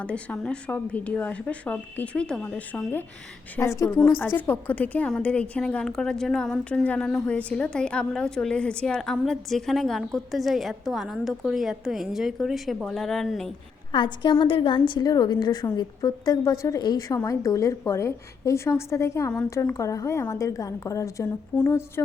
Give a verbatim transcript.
আমাদের সামনে সব ভিডিও আসবে, সব কিছুই তোমাদের সঙ্গে শেয়ার করব। আজকে পুনশ্চের পক্ষ থেকে আমাদের এইখানে গান করার জন্য আমন্ত্রণ জানানো হয়েছিল, তাই আমরাও চলে এসেছি। আর আমরা যেখানে গান করতে যাই এত আনন্দ করি, এত এনজয় করি, সে বলার আর নেই। আজকে আমাদের গান ছিল রবীন্দ্রসঙ্গীত। প্রত্যেক বছর এই সময় দোলের পরে এই সংস্থা থেকে আমন্ত্রণ করা হয় আমাদের গান করার জন্য। পুনশ্চ